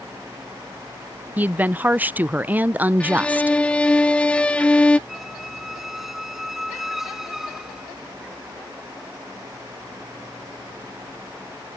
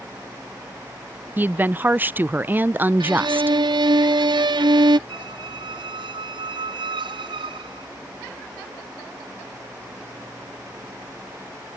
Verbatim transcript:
He had been harsh to her and unjust.